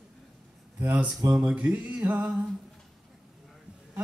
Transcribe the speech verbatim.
ואז כבר מגיע